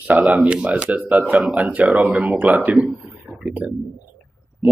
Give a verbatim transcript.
salami mazastat kam anjaro memuklatim.